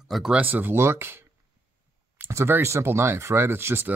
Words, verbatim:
aggressive look. It's a very simple knife, right? It's just a